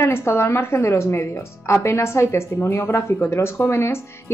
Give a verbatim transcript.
han estado al margen de los medios. Apenas hay testimonio gráfico de los jóvenes y